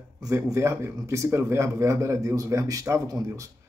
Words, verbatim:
o verbo, no princípio era o verbo, o verbo era Deus, o verbo estava com Deus.